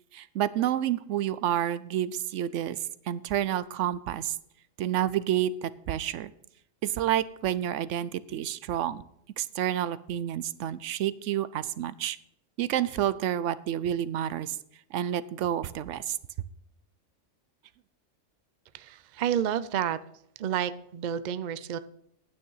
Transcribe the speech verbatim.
But knowing who you are gives you this internal compass to navigate that pressure. It's like when your identity is strong, external opinions don't shake you as much. You can filter what they really matters and let go of the rest. I love that, like building resilience.